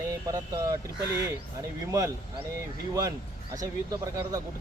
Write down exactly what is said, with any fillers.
परत triple A आणि विमल आणि व्ही वन अशा विविध प्रकारचा गुटखा